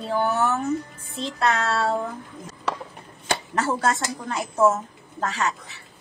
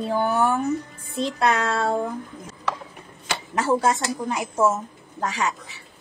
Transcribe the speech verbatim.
Yung sitaw. Nahugasan ko na ito lahat.